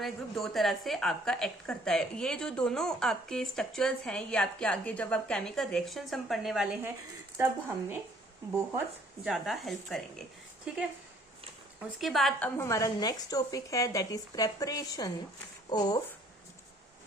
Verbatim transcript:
Group दो तरह से आपका एक्ट करता है। ये जो दोनों आपके स्ट्रक्चर्स हैं ये आपके आगे जब आप केमिकल रिएक्शंस हम पढ़ने वाले हैं तब हमें बहुत ज्यादा हेल्प करेंगे, ठीक है। उसके बाद अब हमारा नेक्स्ट टॉपिक है दैट इज प्रेपरेशन ऑफ